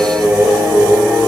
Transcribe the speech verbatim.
(no speech)